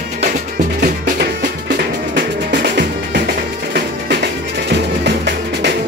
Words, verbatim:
(no speech)